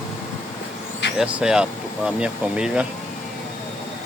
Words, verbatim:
Essa é a, a minha família.